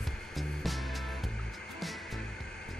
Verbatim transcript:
(no speech)